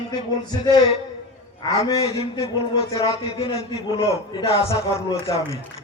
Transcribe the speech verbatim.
বলছি যে আমি যেমনি বলবো রাতে দিন এমনি বলো, এটা আশা করলো আমি।